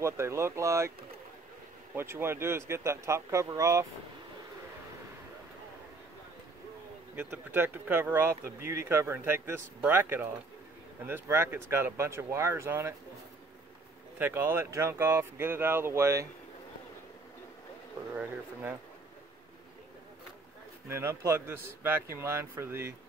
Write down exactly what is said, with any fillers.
what they look like. What you want to do is get that top cover off. Get the protective cover off, the beauty cover, and take this bracket off. And this bracket's got a bunch of wires on it. Take all that junk off and get it out of the way. Put it right here for now. And then unplug this vacuum line for the